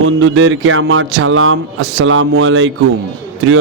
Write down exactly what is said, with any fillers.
বন্ধুদেরকে আমার সালাম, আসসালামু আলাইকুম।